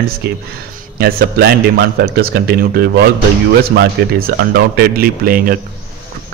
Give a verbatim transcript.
landscape. As supply and demand factors continue to evolve, the U S market is undoubtedly playing a